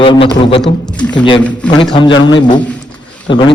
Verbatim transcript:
લેવલમાં થોડુંક હતું કે જે ગણિત સમજાણું નહીં બહુ, તો ગણિત